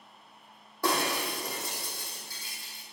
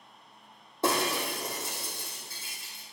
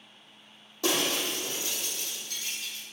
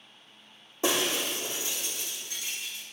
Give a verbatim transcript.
(no speech)